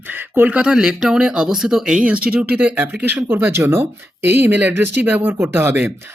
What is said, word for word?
কলকাতার লেক টাউনে অবস্থিত এই ইনস্টিটিউটটিতে অ্যাপ্লিকেশন করবার জন্য এই ইমেল অ্যাড্রেসটি ব্যবহার করতে হবে।